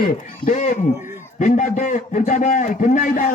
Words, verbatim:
दोन बिंदा दो पुढचा बॉल पुन्हा एकदा